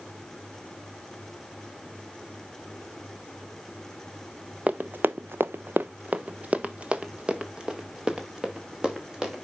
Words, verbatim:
(no speech)